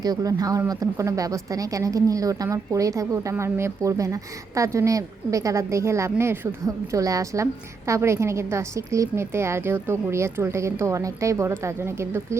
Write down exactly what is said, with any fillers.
ওগুলো নেওয়ার মতন কোনো ব্যবস্থা নেই, কেন কি নিলে ওটা আমার পড়েই থাকবে, ওটা আমার মেয়ে পড়বে না, তার জন্যে বেকার আর দেখে লাভ নেই, শুধু চলে আসলাম। তারপরে এখানে কিন্তু আসছি ক্লিপ নিতে, আর যেহেতু গুড়িয়ার চুলটা কিন্তু অনেকটাই বড়, তার জন্য কিন্তু ক্লিপ